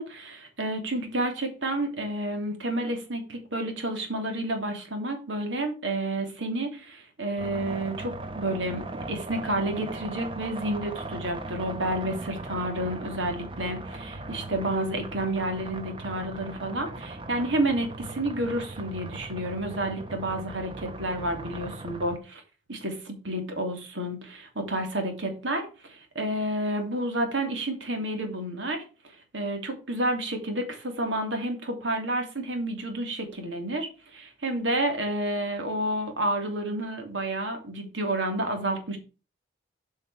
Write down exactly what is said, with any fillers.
Eee, çünkü gerçekten, emm, temel esneklik, böyle, çalışmalarıyla başlamak, böyle, eee, seni, eee, çok, böyle, esnek hâle getirecek ve zinde tutacaktır. O bel ve sırt ağrın özellikle, işte, bazı eklem yerlerindeki ağrıları falan. Yani, hemen etkisini görürsün diye düşünüyorum. Özellikle bazı hareketler var biliyorsun bu, işte, split olsun, o tarz hareketler. Eee, bu zaten işin temeli bunlar. Eee, çok güzel bir şekilde kısa zamanda hem toparlarsın hem vücudun şekillenir hem de, eee, o ağrılarını bayağı ciddi oranda azaltmış